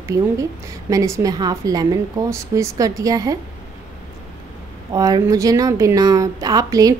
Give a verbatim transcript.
पीऊँगी। मैंने इसमें half lemon को स्क्वीज़ कर दिया है और मुझे ना बिना आप प्लेन